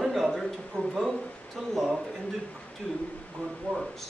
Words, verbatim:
one another to provoke to love and to do good works.